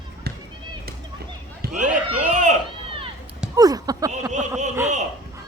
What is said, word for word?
굿! 굿! 좋아 좋아 좋아 좋아